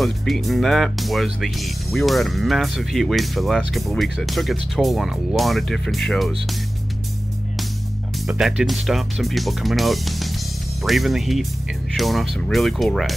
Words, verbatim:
was beating that was the heat. We were at a massive heat wave for the last couple of weeks that took its toll on a lot of different shows. But that didn't stop some people coming out, braving the heat, and showing off some really cool rides.